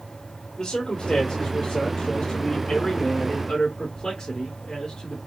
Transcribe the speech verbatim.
The circumstances were such as to leave every man in utter perplexity as to the